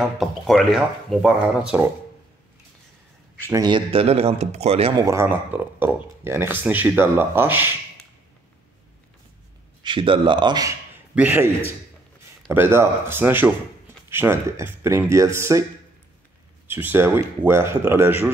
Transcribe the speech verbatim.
غنطبقوا عليها مبرهنات رول. شنو هي الداله اللي غنطبقوا عليها مبرهنات رول؟ يعني خصني شي داله اش، شي داله اش بحيث بعدا خصنا نشوفو شنو عندي اف بريم ديال سي تساوي واحد على جوج